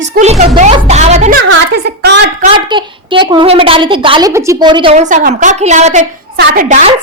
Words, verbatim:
स्कूली को दोस्त आवा थे ना, हाथे से काट काट के केक मुंह में डाले थे, गाले पे चिपोरी थे और सब हमका खिलावा थे, साथ डांस